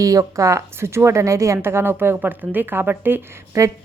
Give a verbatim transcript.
ఈ యొక్క switch board అనేది ఎంతగానో ఉపయోగపడుతుంది. కాబట్టి ప్రతి